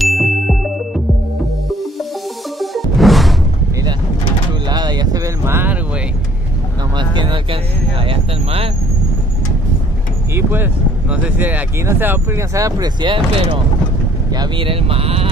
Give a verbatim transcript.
Mira, chulada, ya se ve el mar, güey. Nomás ah, que no alcanza. Allá está el mar. Y pues, no sé si aquí no se va a alcanzar a apreciar, pero ya mira el mar.